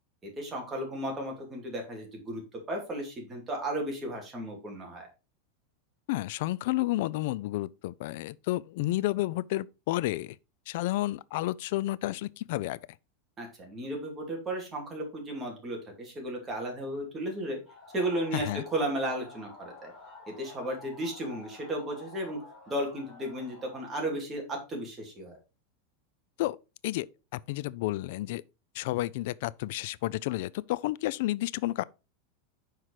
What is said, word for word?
এতে সংখ্যালঘু মতামতও কিন্তু দেখা যায় যে গুরুত্ব পায়, ফলে সিদ্ধান্ত আরো বেশি ভারসাম্যপূর্ণ হয়। হ্যাঁ, সংখ্যালঘু মতামত গুরুত্ব পায়। তো নীরবে ভোটের পরে সাধারণ আলোচনাটা আসলে কিভাবে আগায়? আচ্ছা, নীরবে ভোটের পরে সংখ্যালঘু যে মতগুলো থাকে সেগুলোকে আলাদাভাবে তুলে ধরে সেগুলো নিয়ে হ্যাঁ, আসলে হ্যাঁ। খোলামেলা আলোচনা করা যায়। এতে সবার যে দৃষ্টিভঙ্গি সেটাও বোঝা যায় এবং দল কিন্তু দেখবেন যে তখন আরো বেশি আত্মবিশ্বাসী হয়। তো এই যে আপনি যেটা বললেন যে সবাই কিন্তু একটা আত্মবিশ্বাসী পর্যায়ে চলে যায়। তো তখন কি আসলে নির্দিষ্ট কোনো কা